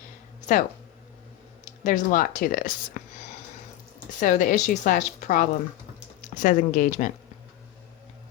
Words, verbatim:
So there's a lot to this. So the issue slash problem says engagement.